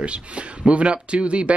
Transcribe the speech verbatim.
Moving up to the